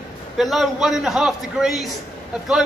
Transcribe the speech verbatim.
below one and a half degrees of global